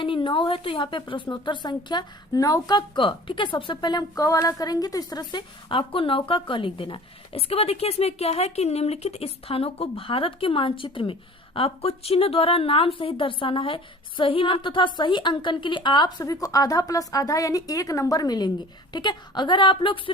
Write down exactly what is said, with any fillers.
यानी नौ है तो यहाँ पे प्रश्नोत्तर संख्या नौ का क, ठीक है। सबसे पहले हम क वाला करेंगे तो इस तरह से आपको नौ का क लिख देना है। इसके बाद देखिए इसमें क्या है कि निम्नलिखित स्थानों को भारत के मानचित्र में आपको चिन्ह द्वारा नाम सहित दर्शाना है। सही नाम तथा सही अंकन के लिए आप सभी को आधा प्लस आधा यानी एक नंबर मिलेंगे, ठीक है। अगर आप लोग